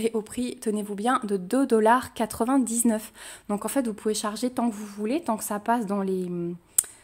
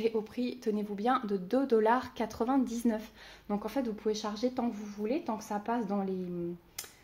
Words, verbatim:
et au prix, tenez-vous bien, de deux dollars quatre-vingt-dix-neuf. Donc en fait, vous pouvez charger tant que vous voulez, tant que ça passe dans les...